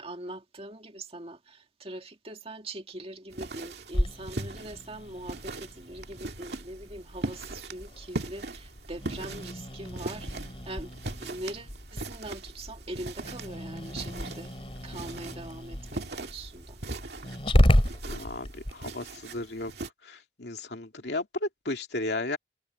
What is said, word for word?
Anlattığım gibi sana, trafik desen çekilir gibi değil, insanları desen muhabbet edilir gibi değil, ne bileyim havası suyu kirli, deprem riski var. Yani neresinden tutsam elimde kalıyor yani şehirde kalmaya devam etmek konusunda. Abi havasıdır yok insanıdır ya, bırak bu işleri ya. ya